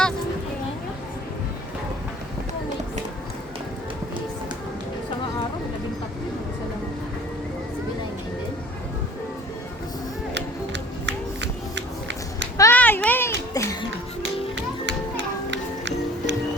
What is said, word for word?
Isang araw, labing tatlo. Isa lang. Ay, wait!